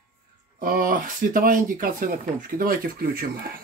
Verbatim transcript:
Световая индикация на кнопочке. Давайте включим.